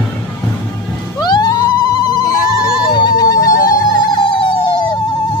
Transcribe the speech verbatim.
(no speech)